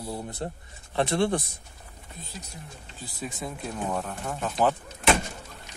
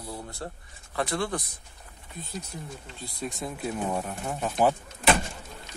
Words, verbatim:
Bo'lmasa, qancha dedingiz? yuz sakson. yuz sakson kemi bor, ha, rahmat.